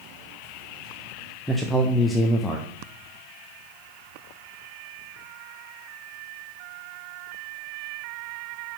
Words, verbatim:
Metropolitan Museum of Art.